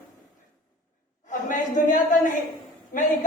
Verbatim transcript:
अब मैं इस दुनिया का नहीं, मैं